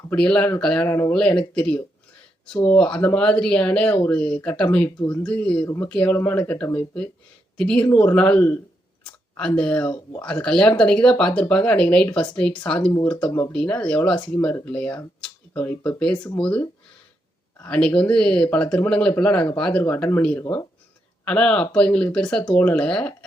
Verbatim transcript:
அப்படியெல்லாம் கல்யாணம் ஆனவங்களாம் எனக்கு தெரியும். ஸோ அந்த மாதிரியான ஒரு கட்டமைப்பு வந்து ரொம்ப கேவலமான கட்டமைப்பு. திடீர்னு ஒரு நாள் அந்த அது கல்யாணத்து அன்றைக்கி தான் பார்த்துருப்பாங்க, அன்றைக்கி நைட் ஃபஸ்ட் நைட் சாந்தி முகூர்த்தம் அப்படின்னா அது எவ்வளோ அசிங்கமாக இருக்கு இல்லையா? இப்போ இப்போ பேசும்போது அன்றைக்கி வந்து பல திருமணங்கள் இப்போல்லாம் நாங்கள் பார்த்துருக்கோம், அட்டன் பண்ணியிருக்கோம். ஆனால் அப்போ எங்களுக்கு பெருசாக தோணலை.